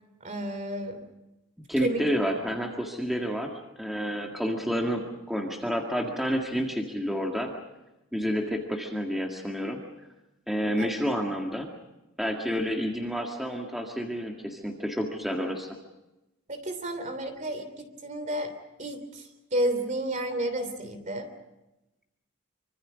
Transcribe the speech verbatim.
Eee, kemik Kemikleri var. Hı hı, fosilleri var. Ee, kalıntılarını koymuşlar. Hatta bir tane film çekildi orada. Müzede tek başına diye sanıyorum. Ee, meşhur o Evet. anlamda. Belki öyle ilgin varsa onu tavsiye edebilirim kesinlikle. Çok güzel orası. Peki sen Amerika'ya ilk gittiğinde ilk gezdiğin yer neresiydi?